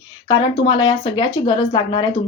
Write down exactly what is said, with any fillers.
कारण तुम्हाला या सगळ्याची गरज लागणार आहे